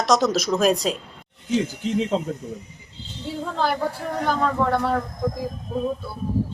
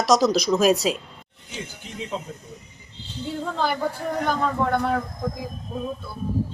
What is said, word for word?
তদন্ত শুরু হয়েছে। দীর্ঘ নয় বছর হলো আমার বড় আমার প্রতি বহুত